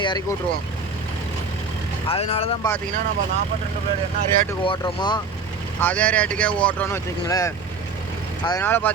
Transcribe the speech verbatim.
இறக்கி விட்ருவோம். அதனால தான் பார்த்தீங்கன்னா நம்ம நாற்பத்தி ரெண்டு பிளேடு என்ன ரேட்டுக்கு ஓட்டுறோமோ அதே ரேட்டுக்கே ஓட்டுறோன்னு வச்சுக்கோங்களேன். அதனால்